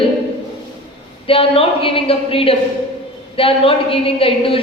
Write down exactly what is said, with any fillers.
They are not giving a freedom. They are not giving a individual